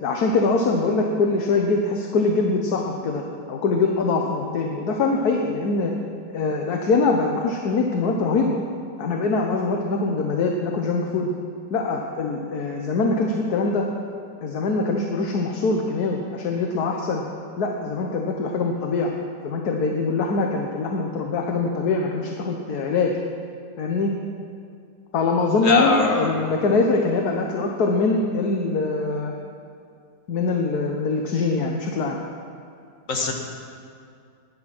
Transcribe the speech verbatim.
عشان كده اصلا بقول لك كل شويه الجلد تحس كل الجلد بيتساقط كده او كل جلد اضعف من التاني، وده فعلا حقيقي لان آه اكلنا بقى بيخش كميه كميات رهيبه. احنا بقينا معظم الوقت بناكل مجمدات، بناكل جانك فود. لا آه زمان ما كانش فيه الكلام ده. زمان ما كانوش بيرشوا محصول كيماوي عشان يطلع احسن، لا زمان كانوا بياكلوا حاجه من الطبيعه. زمان كانوا بيجيبوا اللحمه، كانت اللحمه متربيه حاجه من الطبيعه، ما كانتش تاخد علاج. فاهمني؟ على ما اظن يعني لا اللي كان هيفرق كان هيبقى الاكل اكتر من ال من ال من الاكسجين يعني بشكل عام. بس